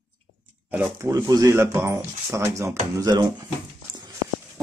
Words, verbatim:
Alors pour le poser là par, par exemple, nous allons